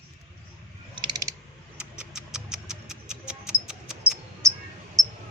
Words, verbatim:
(no speech)